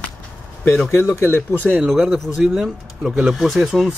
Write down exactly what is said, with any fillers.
Pero ¿qué es lo que le puse en lugar de fusible? Lo que le puse es un